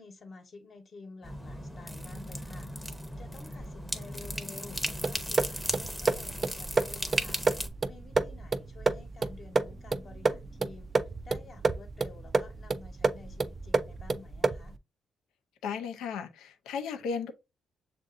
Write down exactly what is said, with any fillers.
มีสมาชิกในทีมหลากหลายสไตล์มากเลยค่ะจะต้องตัดสินใจเร็วๆแล้วก็มีวิธีไหนช่วยให้การเรียนรู้การบริหารทีมได้อย่างรวดเร็วแล้วก็นำมาใช้ในชีวิตจริงได้บ้างไหมอะคะได้เลยค่ะ ถ้าอยากเรียน